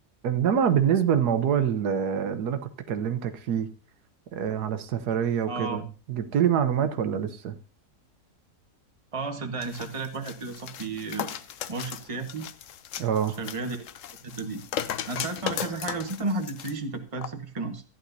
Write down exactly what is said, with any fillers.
انما بالنسبة لموضوع ال- اللي انا كنت كلمتك فيه، آه، على السفرية وكده، اه جبت لي معلومات ولا لسه؟ اه صدقني سألت لك واحد كده صاحبي، مرشد سياحي اه. شغال في الحتة دي. انا سألت على كذا حاجة بس انت ما حددتليش انت كنت عايز تسافر فين اصلا.